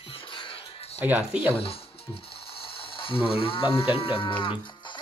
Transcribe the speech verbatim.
Ragazzi, via quando... Molly, vamos a echar la Molly.